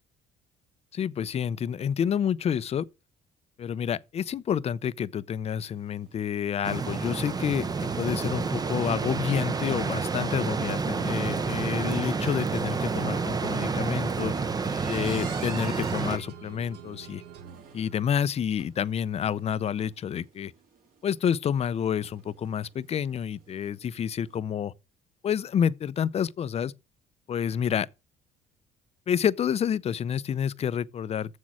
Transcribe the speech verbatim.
Sí, pues sí, entiendo entiendo mucho eso, pero mira, es importante que tú tengas en mente algo. Yo sé que puede ser un poco agobiante o bastante agobiante, eh, el hecho de tener que tomar tanto medicamento, de tener que tomar suplementos y y demás, y también aunado al hecho de que, pues, tu estómago es un poco más pequeño y te es difícil como, pues, meter tantas cosas, pues mira, pese a todas esas situaciones, tienes que recordar